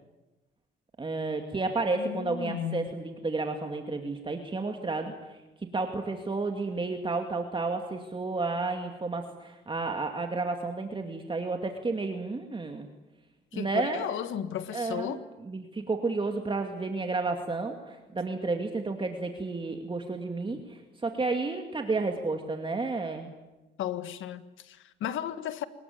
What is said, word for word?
uh, que aparece quando alguém acessa o link da gravação da entrevista. Aí tinha mostrado que tal professor de e-mail, tal, tal, tal, acessou a, informação, a, a, a gravação da entrevista. Aí eu até fiquei meio... Hum, que né? curioso, um professor... É, ficou curioso para ver minha gravação da minha entrevista, então quer dizer que gostou de mim. Só que aí, cadê a resposta, né? Poxa, mas vamos ter fé